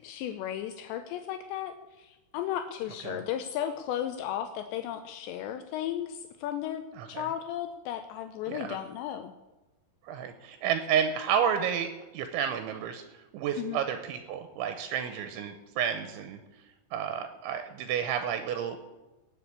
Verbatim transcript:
she raised her kids like that. I'm not too okay. sure. They're so closed off that they don't share things from their okay. childhood that I really yeah. don't know. Right. And and how are they, your family members, with mm-hmm. other people, like strangers and friends? And uh, I, do they have like little